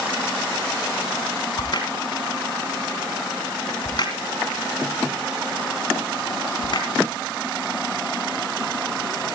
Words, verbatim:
(no speech)